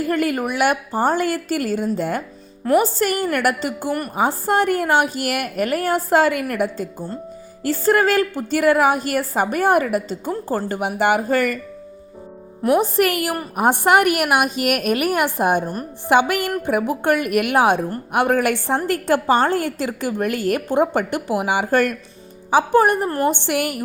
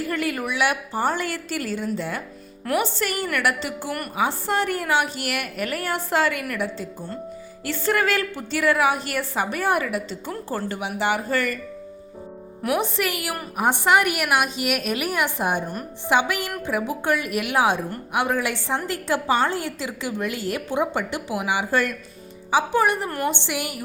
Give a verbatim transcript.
உள்ள பாளையத்தில் இருந்த மோசேயின் இடத்துக்கும் ஆசாரியனாகிய எலெயாசாரின் இடத்துக்கும் இஸ்ரவேல் புத்திரராகிய சபையாரிடத்துக்கும் கொண்டு வந்தார்கள். மோசேயும் ஆசாரியனாகிய எலெயாசாரும் சபையின் பிரபுக்கள் எல்லாரும் அவர்களை சந்திக்க பாளையத்திற்கு வெளியே புறப்பட்டு போனார்கள். அப்பொழுது மோசே